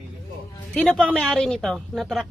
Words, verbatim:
Sino po ang may-ari nito na truck?